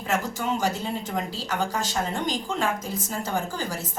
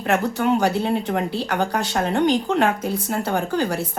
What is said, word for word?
ప్రభుత్వం వదిలినటువంటి అవకాశాలను మీకు నాకు తెలిసినంత వరకు వివరిస్తాను.